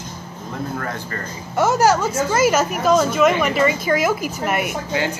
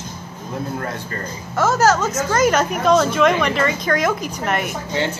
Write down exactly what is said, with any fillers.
Lemon raspberry. Oh, that looks great. I think I'll enjoy one during karaoke tonight. Fantastic.